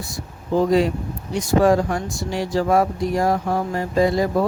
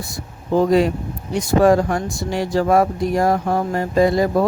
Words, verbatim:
हो गए। इस पर हंस ने जवाब दिया, हाँ मैं पहले बहुत